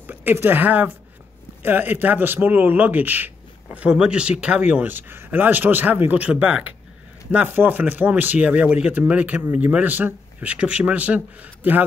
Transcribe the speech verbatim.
if they have uh, if they have a small little luggage for emergency carry-ons. A lot of stores have them. You go to the back, not far from the pharmacy area where you get the medicament, your medicine, your prescription medicine. They have